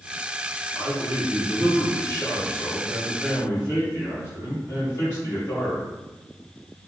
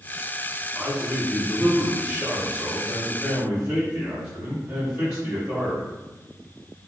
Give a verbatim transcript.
I believe he deliberately shot himself as a family faked the accident and fixed the authorities.